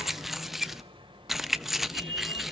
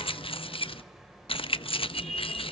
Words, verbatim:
(no speech)